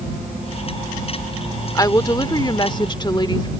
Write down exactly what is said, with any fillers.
I will deliver your message to Lady